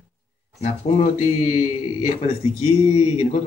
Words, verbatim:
Να πούμε ότι οι εκπαιδευτικοί γενικότερα